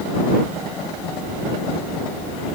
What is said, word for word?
(no speech)